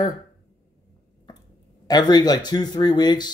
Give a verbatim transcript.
every like two, three weeks,